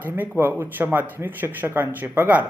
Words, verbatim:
माध्यमिक व उच्च माध्यमिक शिक्षकांचे पगार